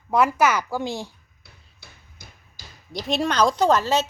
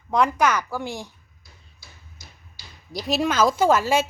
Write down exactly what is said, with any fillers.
หมอนกาบก็มีเดี๋ยวพินเหมาสวนเลย